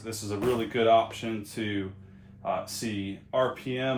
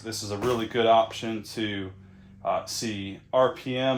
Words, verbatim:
This is a really good option to uh, see R P M